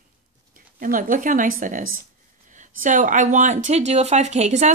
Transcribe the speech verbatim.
And look, look how nice that is. So I want to do a five K because I